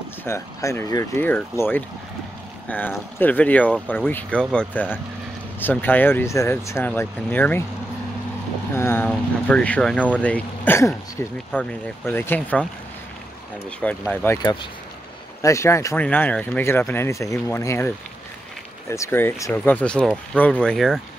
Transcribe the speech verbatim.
uh, Hydra or Lloyd. Uh, did a video about a week ago about uh, some coyotes that had kind of like been near me. Um, I'm pretty sure I know where they, excuse me, pardon me, where they came from. I'm just riding my bike up. Nice giant twenty-niner. I can make it up in anything, even one-handed. It's great. So go up this little roadway here.